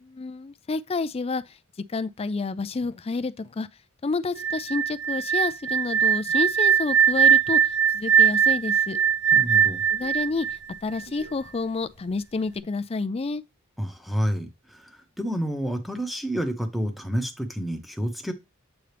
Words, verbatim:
うーん、再開時は時間帯や場所を変えるとか、友達と進捗をシェアするなど新鮮さを加えると続けやすいです。なるほど。気軽に新しい方法も試してみてくださいね。あ、はい。では、あの、新しいやり方を試すときに気をつけ